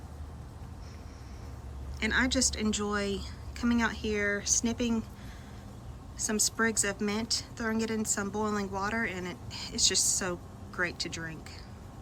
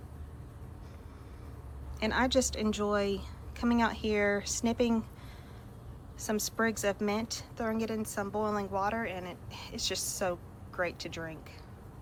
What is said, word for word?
And I just enjoy coming out here, snipping some sprigs of mint, throwing it in some boiling water, and it, it's just so great to drink.